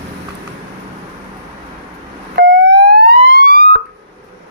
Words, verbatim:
(no speech)